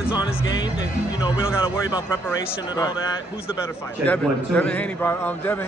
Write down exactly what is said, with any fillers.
It's on his game, and you know we don't got to worry about preparation and right. all that. Who's the better fighter? Devin, Devin Haney, bro. Um, Devin.